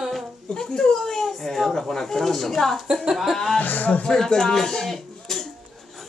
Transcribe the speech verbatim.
È tuo questo. Eh, ora buon Natale. Grazie. Buon Natale.